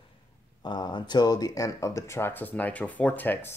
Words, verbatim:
uh, until the end of the tracks as Nitro Vortex.